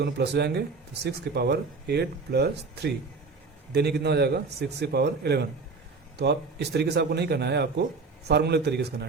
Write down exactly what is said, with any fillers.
दोनों प्लस हो जाएंगे तो सिक्स की पावर एट प्लस थ्री देने कितना हो जाएगा सिक्स की पावर इलेवन। तो आप इस तरीके से आपको नहीं करना है, आपको फार्मूले के तरीके से करना है।